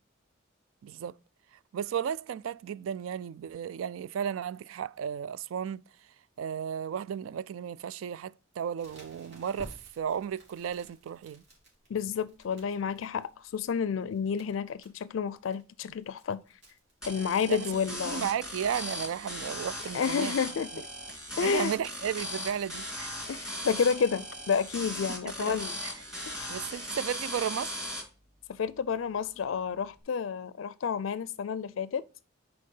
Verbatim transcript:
بالظبط. بس والله استمتعت جدا يعني ب... يعني فعلا عندك حق. آه، أسوان آه، واحدة من الأماكن اللي ما ينفعش حتى ولو مرة في عمرك كلها لازم تروحيها. بالظبط والله معاكي حق، خصوصا انه النيل هناك اكيد شكله مختلف، اكيد شكله تحفة. لا المعابد مش وال هتاخديني معاكي يعني، أنا رايحة من... رحت من زمان. هعمل حسابي في الرحلة دي. ده كده كده ده اكيد يعني اتمنى. بس انت سافرتي برا مصر؟ سافرت برا مصر، اه رحت رحت عمان السنة اللي فاتت.